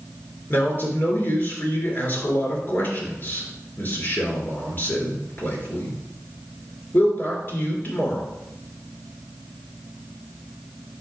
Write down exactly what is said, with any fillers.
Now, it's of no use for you to ask a lot of questions, Missus Shalabaum said playfully. We'll talk to you tomorrow.